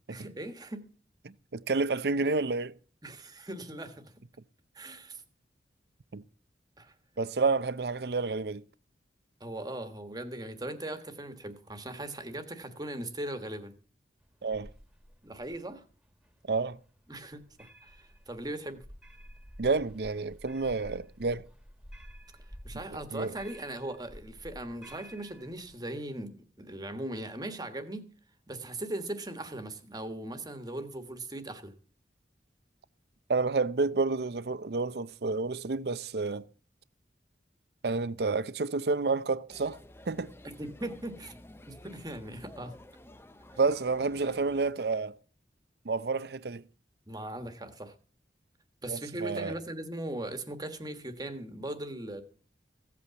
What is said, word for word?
ايه؟ اتكلف ألفين جنيه ولا ايه؟ لا لا. بس لا، انا بحب الحاجات اللي هي الغريبه دي. هو اه هو بجد جميل. طب انت ايه اكتر فيلم بتحبه؟ عشان حاسس اجابتك هتكون انستيلر غالبا. اه. ده حقيقي صح؟ اه. صح. طب ليه بتحبه؟ جامد يعني، فيلم جامد. مش عارف، انا اتفرجت عليه. انا هو الف... انا مش عارف ليه ما شدنيش زي العموم يعني. ماشي عجبني، بس حسيت انسبشن احلى مثلا، او مثلا ذا وولف اوف وول ستريت احلى. انا بحبيت برضه ذا وولف اوف وول ستريت، بس آه، يعني انت اكيد شفت الفيلم انكت صح؟ يعني اه. بس انا ما بحبش الافلام اللي هي بتبقى مقفره في الحته دي. ما عندك حق صح. بس في بس ف فيلم تاني مثلا اسمه اسمه كاتش مي اف يو كان برضه.